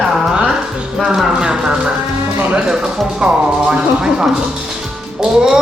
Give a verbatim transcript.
จ๋ามามามามามาพวกเราแล้วเดี๋ยวประคองก่อนค่อยก่อนโอ้